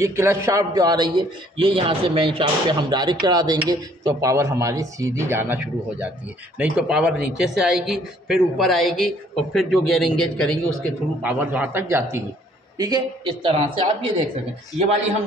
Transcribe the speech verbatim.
ये clutch shaft जो आ रही है ये यहाँ से मेन शाफ्ट पे हम डायरेक्ट चढ़ा देंगे तो पावर हमारी सीधी जाना शुरू हो जाती है। नहीं तो पावर नीचे से आएगी फिर ऊपर आएगी और फिर जो गियर इंगेज करेंगे उसके थ्रू पावर वहाँ तक जाती है। ठीक है, इस तरह से आप ये देख सकें। ये वाली हम